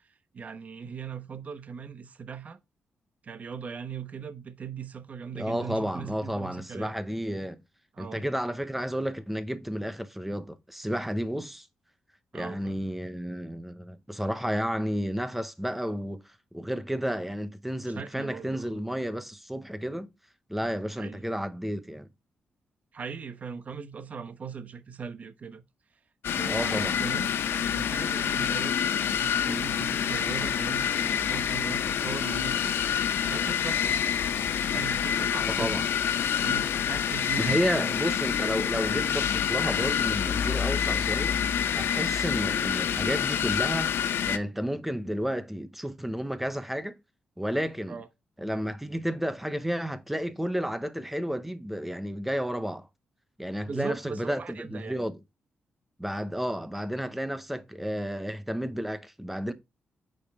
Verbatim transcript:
يعني هي انا بفضل كمان السباحة كرياضة يعني، وكده بتدي ثقة جامدة اه جدا، بتشوف طبعا، ناس اه كتير طبعا، لابسة السباحه كلام. دي آه، انت اه. كده على فكره عايز اقول لك انك جبت من الاخر في الرياضه. السباحه دي بص، اه فعلا. يعني آه، بصراحه يعني نفس بقى و- وغير كده يعني انت تنزل، كفايه شكل انك تنزل برضه. الميه بس الصبح كده. لا يا باشا انت حقيقي. كده عديت يعني. حقيقي فعلا، وكمان مش بتأثر على المفاصل بشكل سلبي وكده. اه آه طبعا. كمان من الحاجات اللي بتخليك تحس بالرياضة كمان أصلا، إن هي بتطور من نفسك صحي. يعني بتحسك اه أحسن، طبعا. ممكن تتحكم ما بيها هي أكتر. بص، انت لو لو جيت بصيت لها برضه من منظور اوسع شويه، هتحس ان ان الحاجات دي كلها، يعني انت ممكن دلوقتي تشوف ان هم كذا حاجه، ولكن اه. لما تيجي تبدا في حاجه فيها هتلاقي كل العادات الحلوه دي ب يعني جايه ورا بعض. يعني هتلاقي بالظبط، نفسك بس هو بدات الواحد يبدأ يعني. بالرياضه، بعد اه بعدين هتلاقي نفسك آه اهتميت بالاكل، بعدين